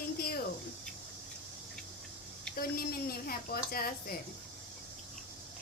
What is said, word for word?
Thank you. Tony minni bhai pocha ase.